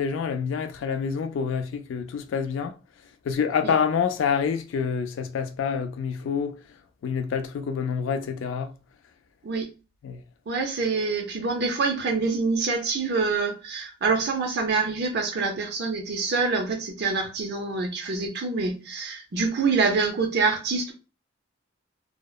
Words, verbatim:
Les gens aiment bien être à la maison pour vérifier que tout se passe bien. Parce que apparemment, ça arrive que ça se passe pas comme il faut, ou ils mettent pas le truc au bon endroit, et cetera. Oui. Et... Ouais, c'est. Puis bon, des fois, ils prennent des initiatives. euh, Alors ça, moi, ça m'est arrivé parce que la personne était seule. En fait, c'était un artisan euh, qui faisait tout, mais du coup, il avait un côté artiste